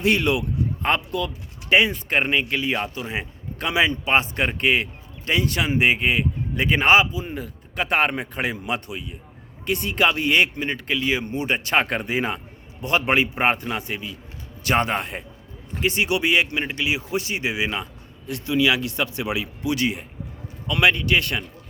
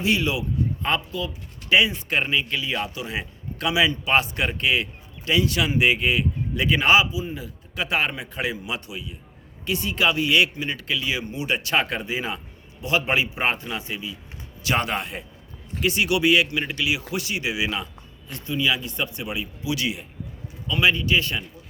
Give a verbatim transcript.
सभी लोग आपको टेंस करने के लिए आतुर हैं, कमेंट पास करके टेंशन देके, लेकिन आप उन कतार में खड़े मत होइए। किसी का भी एक मिनट के लिए मूड अच्छा कर देना बहुत बड़ी प्रार्थना से भी ज़्यादा है। किसी को भी एक मिनट के लिए खुशी दे देना इस दुनिया की सबसे बड़ी पूंजी है। और मेडिटेशन